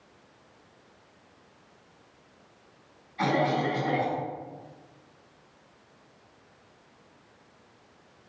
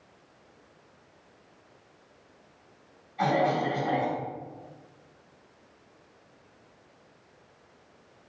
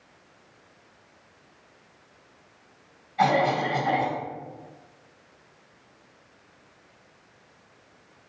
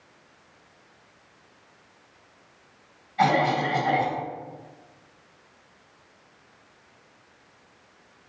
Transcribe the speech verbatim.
(no speech)